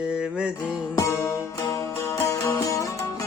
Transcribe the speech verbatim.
Sevmedin.